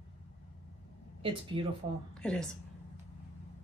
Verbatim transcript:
It's beautiful. It is.